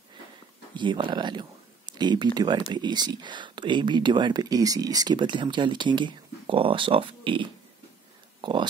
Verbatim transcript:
ये वाला value A B divide by ए सी। तो ए बी डिवाइड बाई ए सी, इसके बदले हम क्या लिखेंगे, कॉस ऑफ ए, cos